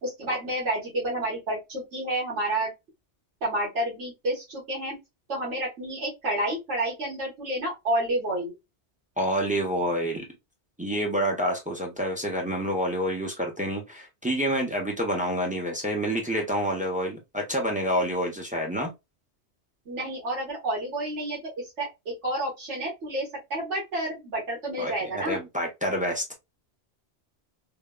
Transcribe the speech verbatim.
उसके बाद में वेजिटेबल हमारी कट चुकी है, हमारा टमाटर भी पिस चुके हैं, तो हमें रखनी है एक कढ़ाई। कढ़ाई के अंदर तू लेना ऑलिव ऑयल। ऑलिव ऑयल, ये बड़ा टास्क हो सकता है, वैसे घर में हम लोग ऑलिव ऑयल यूज करते नहीं। ठीक है, मैं अभी तो बनाऊंगा नहीं, वैसे मैं लिख लेता हूँ ऑलिव ऑयल। अच्छा बनेगा ऑलिव ऑयल से शायद ना। नहीं, और अगर ऑलिव ऑयल नहीं है तो इसका एक और ऑप्शन है, तू ले सकता है बटर। बटर तो मिल जाएगा ना। अरे बटर बेस्ट।